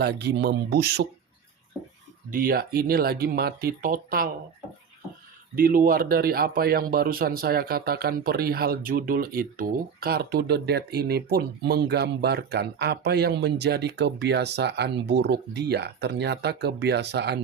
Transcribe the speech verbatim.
lagi membusuk, dia ini lagi mati total. Di luar dari apa yang barusan saya katakan perihal judul itu, kartu The Dead ini pun menggambarkan apa yang menjadi kebiasaan buruk dia. Ternyata kebiasaan